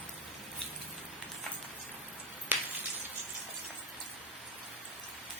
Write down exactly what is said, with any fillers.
(no speech)